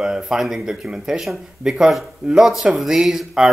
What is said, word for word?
uh, finding documentation, because lots of these are